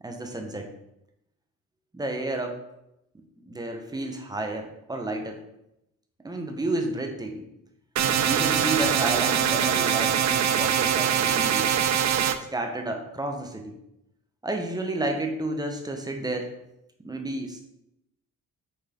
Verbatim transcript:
as the sunset. The air up there feels higher or lighter. I mean, the view is breathtaking. You can see the skyline, purple lights, pockets of greenery scattered across the city. I usually like it to just uh, sit there, maybe s-